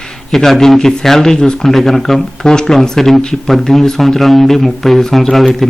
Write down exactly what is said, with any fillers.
ఇక దీనికి శాలరీ చూసుకుంటే కనుక పోస్టులు అనుసరించి పద్దెనిమిది సంవత్సరాల నుండి ముప్పై ఐదు సంవత్సరాలు అయితే